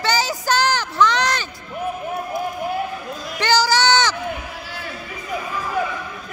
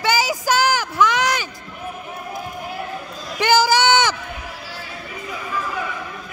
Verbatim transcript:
Base up, Hunt! Build up!